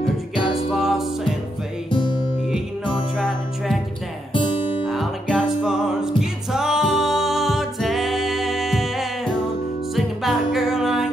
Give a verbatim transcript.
Heard you got as far as Santa Fe. Yeah, you know I tried to track it down. I only got as far as Guitar Town, singing about a girl I ain't